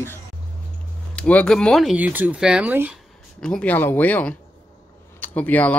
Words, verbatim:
Well, good morning, YouTube family. I hope y'all are well. Hope y'all are.